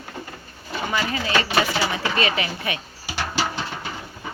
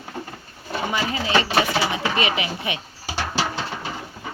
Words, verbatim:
અમારે હે ને એક બસકામાંથી બે ટાઈમ થાય.